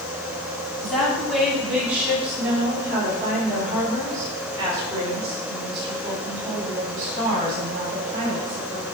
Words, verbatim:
Is that the way the big ships know how to find their harbors? Asked Grace, and Mister Fulton told her of the stars and how the planets